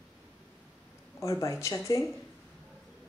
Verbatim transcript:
or by chatting